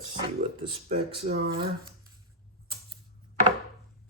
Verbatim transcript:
Let's see what the specs are.